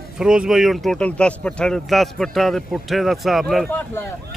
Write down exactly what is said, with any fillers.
फिरोज भाई हुण टोटल दस पट्ठा दस पट्ठा दे पुट्ठे दा हिसाब नाल